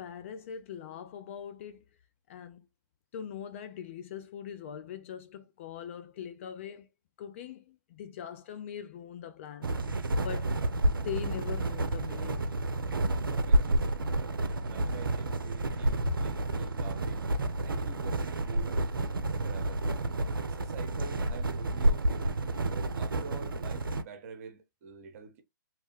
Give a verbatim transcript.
embarrass it, laugh about it, and to know that delicious food is always just a call or click away. Cooking disaster may ruin the plan, but they never ruin the meal. Exactly. That's why I think cooking is keep laughing ninety percent food forever. It's a cycle I'm totally okay with. After all, life is better with little